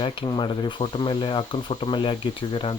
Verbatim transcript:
ಯಾಕೆ ಹಿಂಗೆ ಮಾಡಿದ್ರಿ, ಫೋಟೋ ಮೇಲೆ ಅಕ್ಕನ ಫೋಟೋ ಮೇಲೆ ಯಾಕೆ ಗಿಚ್ಚಿದ್ದೀರಾ